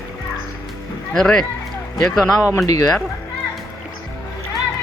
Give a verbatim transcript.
અરે એક તો નાવા મંડી ગયો યાર.